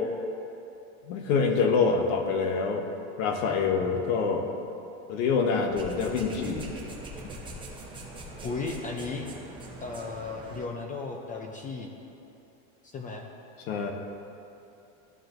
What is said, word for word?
ไมเคิลแองเจโลตอบไปแล้วราฟาเอลก็ลีโอนาร์โด ดาวินชีอุ้ยอันนี้เอ่อลีโอนาร์โด ดาวินชีใช่ไหมใช่